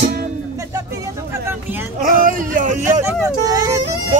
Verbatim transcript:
Me está pidiendo tratamiento. Ay, ay, ay.